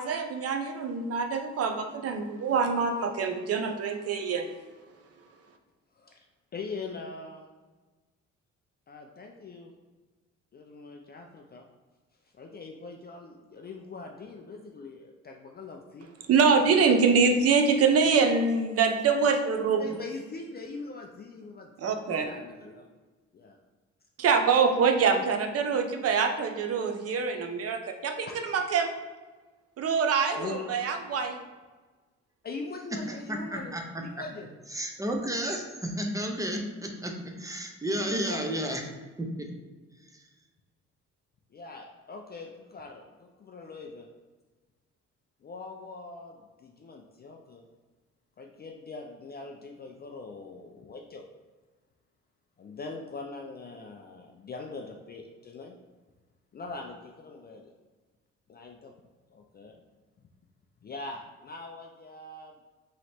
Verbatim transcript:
Sai kunyani na da ko ba ka dan uwa ma ma ke jona treke yen. Hey, na uh, thank you very much, Africa. Okay, boy, John, Rimwa did basically take what I love. No, didn't can you see you and that the word room. Okay. Yeah, go for jam Canada road by after the road here in America. Yeah, pick them up him. Road I by up white. Okay, okay. Yeah, yeah, yeah. Yeah, okay. Got it. Go for a look. War, war, the human theater. I get the reality of your watch. And then, when I'm the younger to pay tonight, not on the ticket of the night. Okay. Yeah, now what?